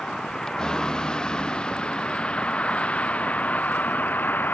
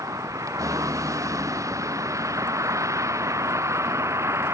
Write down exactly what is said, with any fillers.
(no speech)